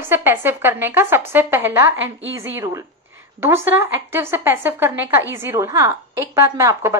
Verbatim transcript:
से पैसिव करने का सबसे पहला एंड इजी रूल। दूसरा एक्टिव से पैसिव करने का इजी रूल, हाँ एक बात मैं आपको